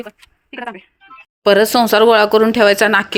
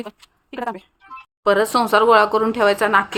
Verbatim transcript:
परत संसार गोळा करून ठेवायचा नाकी